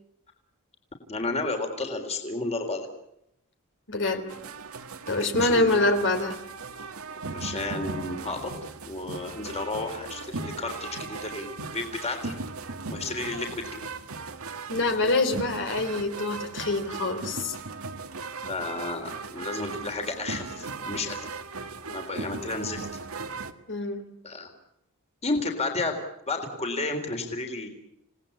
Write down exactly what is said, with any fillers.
انا ناوي ابطلها الاسبوع يوم الاربعاء ده. بجد؟ طب اشمعنى يوم الاربعاء ده؟ عشان هقبض وانزل اروح اشتري لي كارتج جديده للبيت بتاعتي واشتري لي ليكويد كده. لا بلاش بقى اي نوع تدخين خالص. آه لازم اجيب لي حاجه اخف مش اخف. انا بقى يعني كده نزلت. امم يمكن بعدها بعد الكليه يمكن اشتري لي